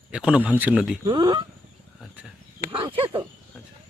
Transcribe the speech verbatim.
এখনো ভাঙছে নদী? আচ্ছা, ভাঙছে তো। আচ্ছা।